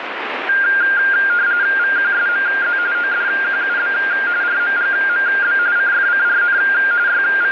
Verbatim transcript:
(no speech)